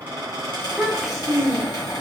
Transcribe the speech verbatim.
Taxi.